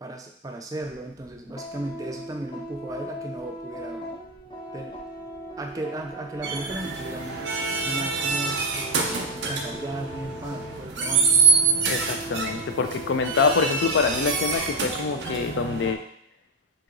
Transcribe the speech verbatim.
para, para hacerlo. Entonces básicamente eso también lo empujó a él a que no pudiera tener, a, que, a, a que la película no tuviera una cantar ya bien padre por el romance. Exactamente, porque comentaba por ejemplo para mí la escena que fue como que donde